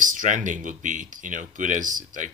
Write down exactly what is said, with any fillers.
Stranding would be, you know, good as like